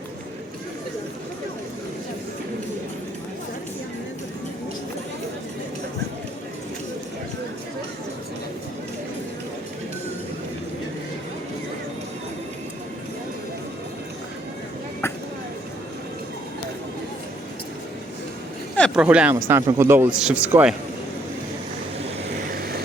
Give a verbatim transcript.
Прогуляємось напрямку до вулиці Шевської.